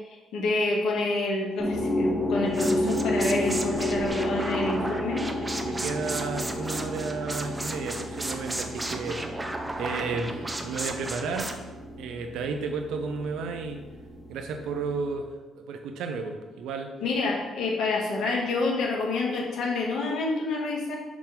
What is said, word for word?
de, con, el profesor, con el profesor para ver cómo se lo aprobado en el informe. Queda una hora y media aproximadamente, así que eh, me voy a preparar. Eh, ahí te cuento cómo me va y gracias por, por escucharme. Igual. Mira, eh, para cerrar, yo te recomiendo echarle nuevamente una revisada